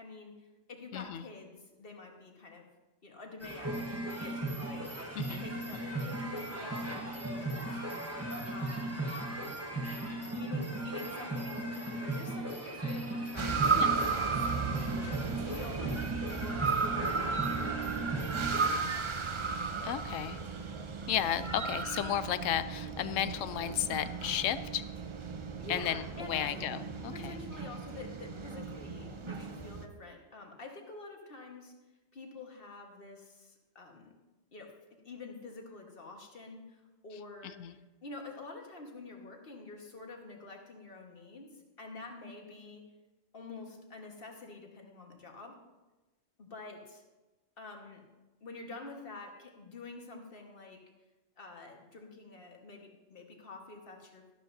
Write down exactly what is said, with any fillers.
I mean, if you've got Mhm. kids, they might be kind of, you know, a demand to get to, like, taking other things, but beyond that, I think that's good. Um, eating eating something there's something exciting about Yeah. eating things that you don't like before other people around you. Okay. Yeah, okay, so more of like a a mental mindset shift, and then Yeah, and away I and go. Okay. potentially also that that physically makes you feel different. Um, I think a lot of times people have this, um, you know, f even physical exhaustion or, Mhm. you know, a a lot of times when you're working, you're sort of neglecting your own needs, and that may be almost a necessity depending on the job. But, um, when you're done with that, k doing something like, uh, drinking a maybe maybe coffee if that's your